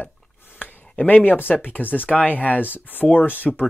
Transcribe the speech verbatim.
It made me upset because this guy has four super